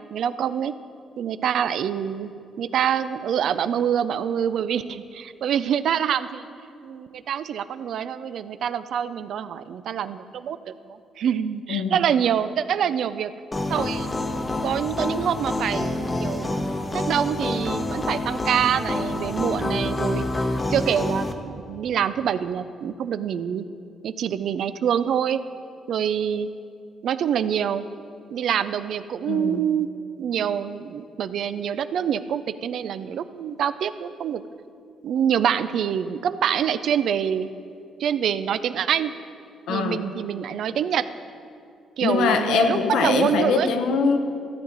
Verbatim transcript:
người lao công ấy, thì người ta lại người ta ừ, ở bảo mơ bảo ừ, bởi vì bởi vì người ta làm thì người ta cũng chỉ là con người thôi, bây giờ người ta làm sao mình đòi hỏi người ta làm một robot được, đúng không? Rất là nhiều rất, rất là nhiều việc, sau rồi có có những hôm mà phải nhiều khách đông thì vẫn phải tăng ca này, về muộn này, rồi chưa kể là đi làm thứ bảy chủ nhật không được nghỉ, chỉ được nghỉ ngày thường thôi, rồi nói chung là nhiều. Đi làm đồng nghiệp cũng nhiều, bởi vì nhiều đất nước nhiều quốc tịch, cái nên là nhiều lúc giao tiếp cũng không được. Nhiều bạn thì các bạn lại chuyên về chuyên về nói tiếng Anh, thì Ừ. mình thì mình lại nói tiếng Nhật, kiểu Nhưng mà em lúc cũng bắt đầu phải ngôn phải ngữ biết ấy. tiếng